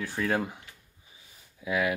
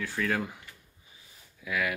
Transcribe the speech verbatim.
Freedom, and